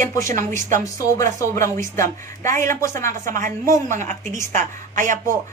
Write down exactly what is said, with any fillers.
po siya ng wisdom, sobra-sobrang wisdom. Dahil lang po sa mga kasamahan mong mga aktivista, kaya po